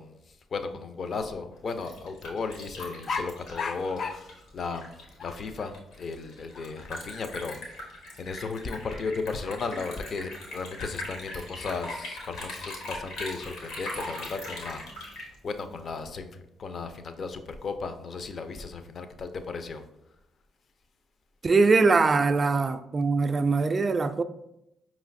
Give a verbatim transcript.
bueno, con un golazo, bueno, autogol y se, se lo catalogó la, la FIFA, el, el de Rafinha, pero en estos últimos partidos de Barcelona la verdad que realmente se están viendo cosas bastante, bastante sorprendentes, la verdad, con la, bueno, con la, con la final de la Supercopa. No sé si la viste al final, ¿qué tal te pareció? Sí, de la, la, con el Real Madrid de la Copa